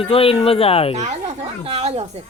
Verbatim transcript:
જોઈને મજા આવે.